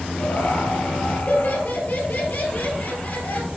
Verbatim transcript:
(no speech)